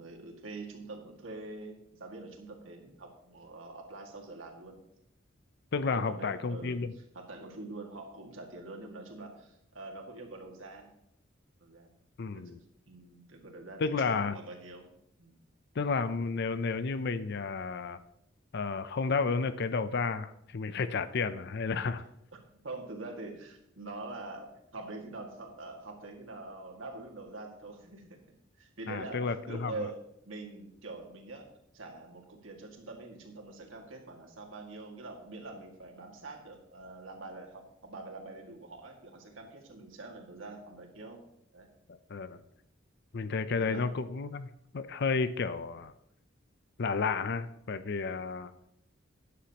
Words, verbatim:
rồi thuê trung tâm, thuê giáo viên ở trung tâm đến học, uh, apply sau giờ làm luôn. Tức là học tại công ty uh, luôn. Học tại công ty luôn, họ cũng trả tiền luôn, nhưng nói chung là uh, nó cũng yêu cầu đầu ra. Đầu ra. Ừ. Ừ, đầu ra tức là nhiều. Tức là nếu nếu như mình uh, uh, không đáp ứng được cái đầu ra thì mình phải trả tiền à? Hay là không, thực ra thì nó là học đến khi nào học đến khi nào đáp ứng được đầu ra thì thôi. Vì à, tức là tự học mình kiểu mình nhá trả một cục tiền cho trung tâm ấy, thì trung tâm nó sẽ cam kết khoản là sao bao nhiêu, nghĩa là miễn là mình phải bám sát được uh, làm bài là học, học bài và làm bài đầy đủ của họ ấy, thì họ sẽ cam kết cho mình sẽ phải đầu ra khoảng bao nhiêu. Ừ. Mình thấy cái đấy nó cũng hơi kiểu lạ lạ ha, bởi vì uh,